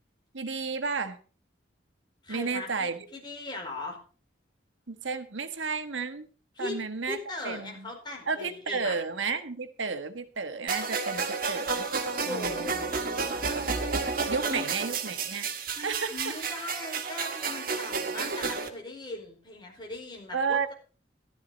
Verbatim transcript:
พี่ดีป่ะใครไม่แน่ใจนะพี่พี่ดีอะเหรอใช่ไม่ใช่มั้งตอพี่นนั้นน่าพี่เต๋อจะเป็นเนี่ยเขาแต่งเออพี่เต๋อเพลงอยู่นะไหมพี่เต๋อพี่เต๋อน่าจะเป็นพี่เต๋ออืมยุคไหนเนี่ยยุคไหนเนี่ยจำไม่ได้เลยแก้วเพลงมันเก่ามากแต่เคยได้ยินเพลงเนี้ยเคยได้ยินแบเอบพวกอ